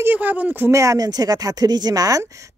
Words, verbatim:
화분 구매하면 제가 다 드리지만